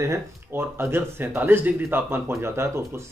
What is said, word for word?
हैं और अगर सैंतालीस डिग्री तापमान पहुंच जाता है तो उसको